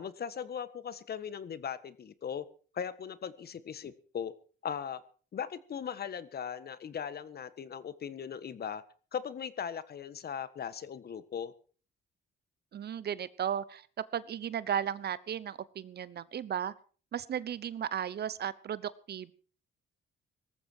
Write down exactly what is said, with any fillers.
Magsasagawa po kasi kami ng debate dito, kaya po napag-isip-isip ko, ah, bakit po mahalaga na igalang natin ang opinyon ng iba kapag may talakayan sa klase o grupo? Hmm, ganito. Kapag iginagalang natin ang opinyon ng iba, mas nagiging maayos at produktibo